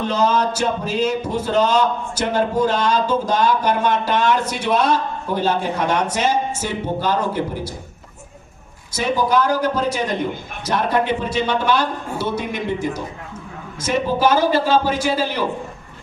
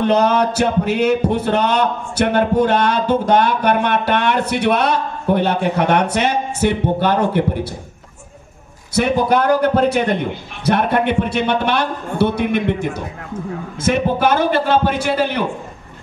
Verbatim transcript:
चपरी, फुसरा, चंद्रपुरा, दुगदा, करमाटार, सिजवा कोयला के खदान से सिर्फ बोकारो के परिचय, सिर्फ बोकारो के परिचय दिलियो। झारखंड के परिचय मत मांग, दो तीन दिन बीते तो सिर्फ बोकारो के परिचय दिलियो।